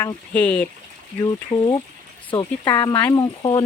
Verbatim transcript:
ทางเพจ ยูทูบ โสภิตาไม้มงคล